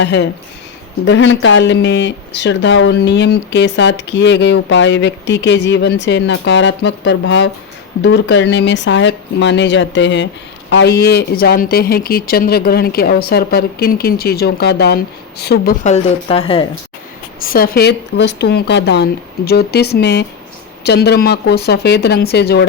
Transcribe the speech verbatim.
है। ग्रहण काल में श्रद्धा और नियम के साथ किए गए उपाय व्यक्ति के जीवन से नकारात्मक प्रभाव दूर करने में सहायक माने जाते हैं। आइए जानते हैं कि चंद्र ग्रहण के अवसर पर किन किन चीज़ों का दान शुभ फल देता है। सफ़ेद वस्तुओं का दान। ज्योतिष में चंद्रमा को सफ़ेद रंग से जोड़ा